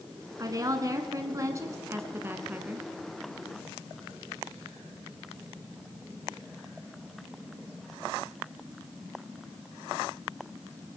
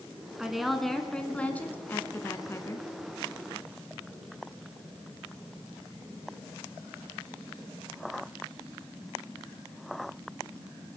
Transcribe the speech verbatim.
Are they all there, friend Blanchett? Asked the bagpiper.